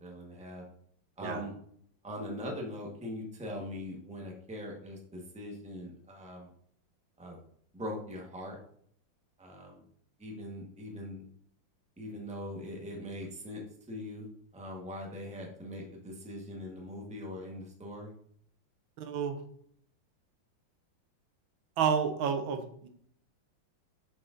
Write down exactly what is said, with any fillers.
seven and a half. Yeah. Um, on another note, can you tell me when a character's decision, um, uh, broke your heart? Um, even even even though it, it made sense to you, uh, why they had to make the decision in the movie or in the story? So I'll I'll I'll